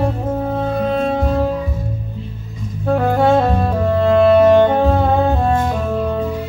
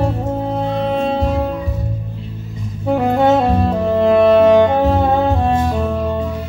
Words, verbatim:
(no speech)